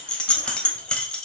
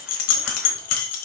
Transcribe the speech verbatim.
(no speech)